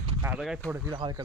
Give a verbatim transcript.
आता काय थोडीशी हाल